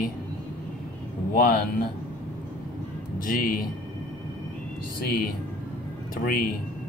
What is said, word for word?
one, G, C, three,